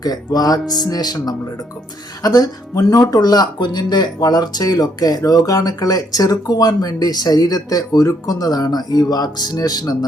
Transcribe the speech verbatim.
ഒക്കെ വാക്സിനേഷൻ നമ്മൾ എടുക്കും. അത് മുന്നോട്ടുള്ള കുഞ്ഞിൻ്റെ വളർച്ചയിലൊക്കെ രോഗാണുക്കളെ ചെറുക്കുവാൻ വേണ്ടി ശരീരത്തെ ഒരുക്കുന്നതാണ് ഈ വാക്സിനേഷൻ എന്ന്